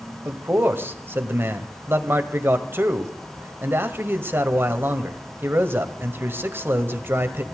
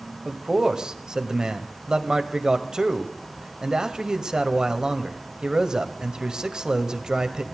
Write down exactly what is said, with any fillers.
"Of course," said the man, "that might be got too." And after he had sat a while longer, he rose up and threw six loads of dry pitch